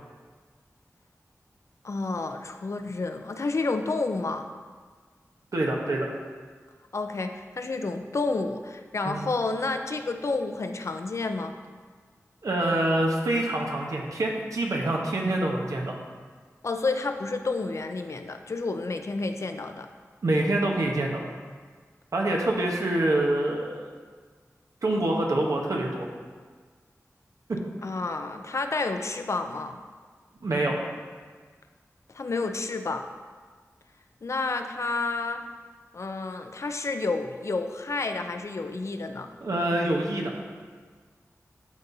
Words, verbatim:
哦，除了人，哦它是一种动物吗对的，对的。？OK，它是一种动物。然嗯，后，那这个动物很常见吗？呃，非常常见，天基本上天天都能见到，哦，所以它不是动物园里面的，就是我们每天可以见到的。每天都可以见到，而且特别是中国和德国特别多。啊，它带有翅膀吗？没有，它没有翅膀。那它，嗯，它是有有害的还是有益的呢？呃，有益的。